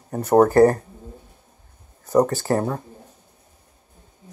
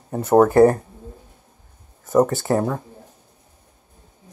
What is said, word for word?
in four K. Focus camera.